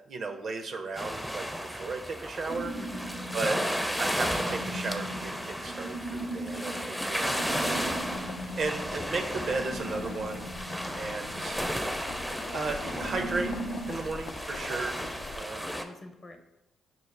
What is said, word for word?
you know, lays around like before I take a shower, but I have to take a shower to get kids started for the day. And, and make the bed is another one. And uh, hydrate in the morning for sure.